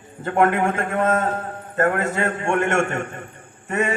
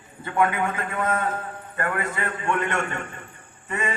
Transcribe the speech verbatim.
जे बॉन्डिंग होतं किंवा त्यावेळेस जे बोललेले होते ते